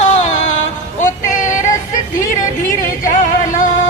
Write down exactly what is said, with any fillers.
ओ तेरस धीरे धीरे जाना।